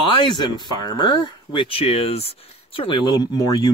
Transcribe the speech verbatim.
bison farmer, which is certainly a little more unique.